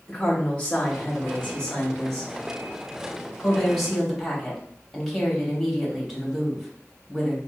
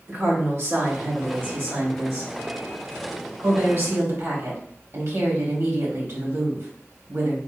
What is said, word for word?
The cardinal sighed heavily as he signed this. Colbert sealed the packet and carried it immediately to the Louvre, whither